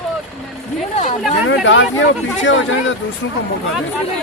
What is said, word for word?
Dance किया और पीछे हो जाए तो दूसरों को मौका दें।